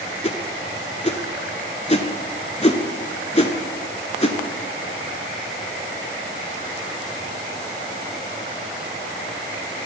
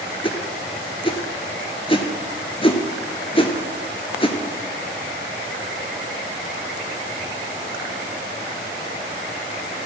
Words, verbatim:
(no speech)